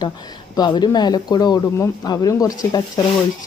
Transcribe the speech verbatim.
അപ്പോൾ അവർ മേലെ കൂടെ ഓടുമ്പം അവരും കുറച്ച് കച്ചറ ഒഴിച്ച്